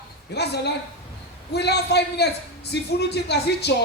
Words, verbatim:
Ila salan, we love five minutes. Si funu ti kasi cho.